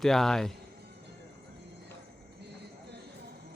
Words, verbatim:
ते आहे.